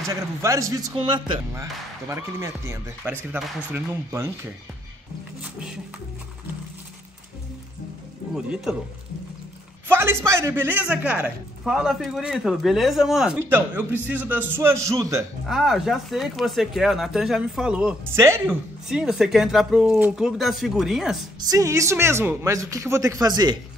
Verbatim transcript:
Já gravou vários vídeos com o Natan. Vamos lá, tomara que ele me atenda. Parece que ele tava construindo um bunker. Oxi. Figurítalo? Fala, Spider, beleza, cara? Fala, Figurítalo, beleza, mano? Então, eu preciso da sua ajuda. Ah, já sei o que você quer, o Natan já me falou. Sério? Sim, você quer entrar pro Clube das Figurinhas? Sim, isso mesmo, mas o que, que eu vou ter que fazer?